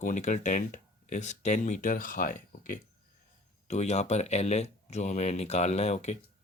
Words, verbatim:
Conical tent is ten metre high. Okay, तो यहाँ पर एल है जो हमें निकालना है। ओके,